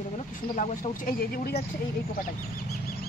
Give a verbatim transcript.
কি সুন্দর লাউ গাছটা উঠছে, এই যে এই যে উড়ে যাচ্ছে এই এই পোকাটাই।